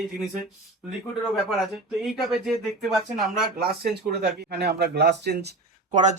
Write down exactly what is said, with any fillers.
জিনিসে লিকুইডেরও ব্যাপার আছে। তো এই টাইপের যে দেখতে পাচ্ছেন আমরা গ্লাস চেঞ্জ করে থাকি, এখানে আমরা গ্লাস চেঞ্জ করার